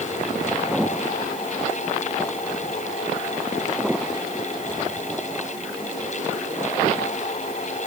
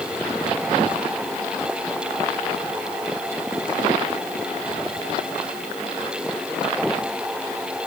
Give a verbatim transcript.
(no speech)